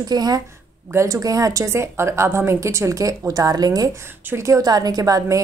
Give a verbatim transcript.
चुके हैं, गल चुके हैं अच्छे से। और अब हम इनके छिलके उतार लेंगे। छिलके उतारने के बाद में